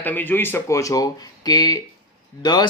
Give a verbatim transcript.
તમે જોઈ શકો છો કે દસ